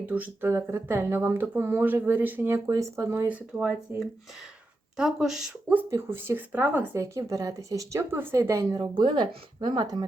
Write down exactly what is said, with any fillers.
дуже так ретельно вам допоможе в вирішенні якоїсь складної ситуації. Також успіх у всіх справах, за які беретеся. Що б ви в цей день не робили, ви матимете